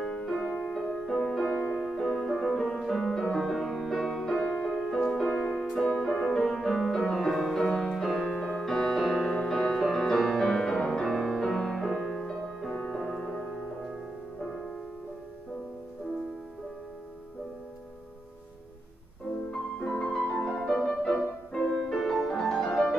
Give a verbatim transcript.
(no speech)